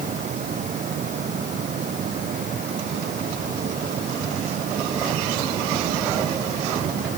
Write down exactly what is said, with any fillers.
(no speech)